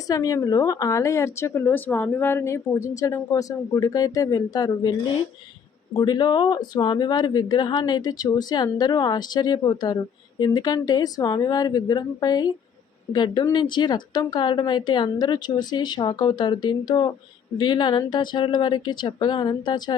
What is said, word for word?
సమయంలో ఆలయ అర్చకులు స్వామివారిని పూజించడం కోసం గుడికైతే వెళ్తారు. వెళ్ళి గుడిలో స్వామివారి విగ్రహాన్ని అయితే చూసి అందరూ ఆశ్చర్యపోతారు. ఎందుకంటే స్వామివారి విగ్రహంపై గడ్డం నుంచి రక్తం కారడం అయితే అందరూ చూసి షాక్ అవుతారు. దీంతో వీళ్ళు అనంతాచార్యుల వారికి చెప్పగా అనంతాచార్య